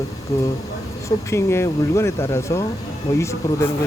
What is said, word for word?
그 쇼핑의 물건에 따라서 뭐 이십 퍼센트 되는 거